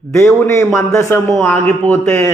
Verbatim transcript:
దేవుని మందసము ఆగిపోతే